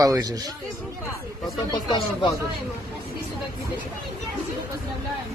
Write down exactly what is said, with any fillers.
лижеш? Потім поставимо воду.